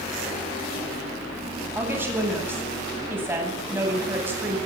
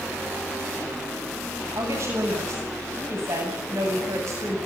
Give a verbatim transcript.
"I'll get you a nurse," he said, noting her extreme